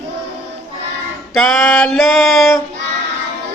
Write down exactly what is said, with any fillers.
काल